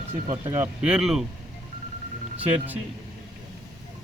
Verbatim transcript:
కొత్తగా పేర్లు చేర్చి